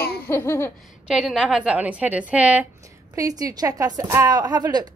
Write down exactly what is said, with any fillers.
Jaden now has that on his head as hair. Please do check us out. Have a look